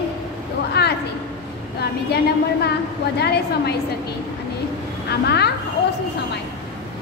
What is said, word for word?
તો આ છે. તો આ બીજા નંબરમાં વધારે સમાઈ શકે અને આમાં ઓછું સમાય.